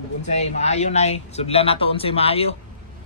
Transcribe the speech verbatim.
Unsay maayo nay, sudlan nato unsay maayo.